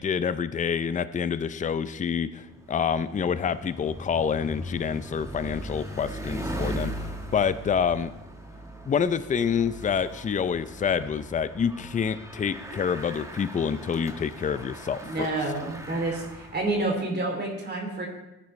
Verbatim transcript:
did every day. And at the end of the show, she um, you know, would have people call in and she'd answer financial questions for them. But um, one of the things that she always said was that you can't take care of other people until you take care of yourself first. No, that is, and you know, if you don't make time for